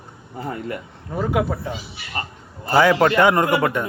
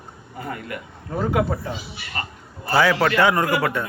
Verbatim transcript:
ஆஹா இல்லை நொறுக்கப்பட்டா காயப்பட்டா நொறுக்கப்பட்டா